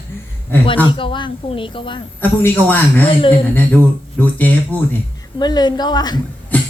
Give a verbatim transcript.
วันนี้ก็ว่างพรุ่งนี้ก็ว่างอ่ะพรุ่งนี้ก็ว่างนะเนี่ยดูดูเจ๊พูดนี่เมื่อลืนก็ว่าง